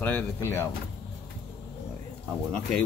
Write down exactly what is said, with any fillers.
Trae de qué le hago. Ah, bueno, aquí hay